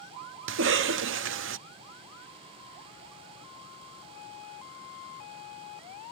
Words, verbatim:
(no speech)